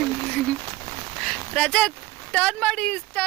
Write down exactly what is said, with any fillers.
Rajat turn ಮಾಡಿ.